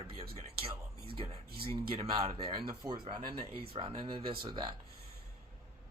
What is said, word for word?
Berbier's gonna kill him. He's gonna he's gonna get him out of there in the fourth round, and the eighth round, and the this or that.